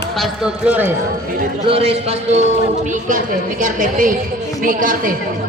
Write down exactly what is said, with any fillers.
Pasto Flores, Flores, Pasto Micarte, Micarte, Micarte.